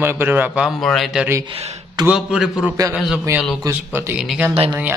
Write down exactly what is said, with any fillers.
Mulai berapa? Mulai dari dua puluh ribu rupiah kan sudah punya logo seperti ini kan. Tandanya